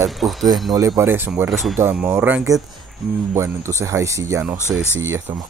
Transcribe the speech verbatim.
a ustedes no les parece un buen resultado en modo ranked, bueno, entonces ahí sí ya no sé si estamos